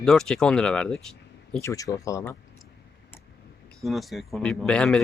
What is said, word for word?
dört kek on lira verdik. iki buçuk ortalama. Bu nasıl ekonomi? Bir beğenmedik.